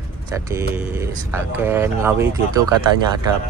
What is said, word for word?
Jadi Sragen Ngawi gitu katanya ada